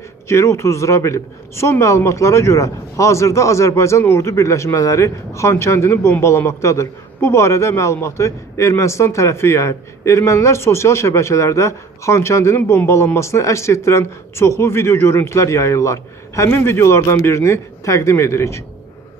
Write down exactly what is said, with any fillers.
geri utuzdıra bilib. Son məlumatlara görə hazırda Azərbaycan ordu birləşmələri Xankəndini bombalamaqdadır. Bu barədə məlumatı Ermənistan tərəfi yayıb. Ermənilər sosial şəbəkələrdə Xankəndinin bombalanmasını əks etdirən çoxlu video görüntülər yayırlar. Həmin videolardan birini təqdim edirik.